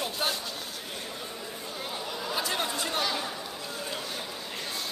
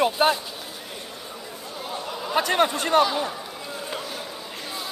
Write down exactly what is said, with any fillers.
없다. 하체만 조심하고.